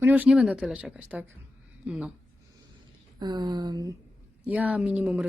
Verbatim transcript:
ponieważ nie będę tyle czekać, tak? No. Um, ja minimum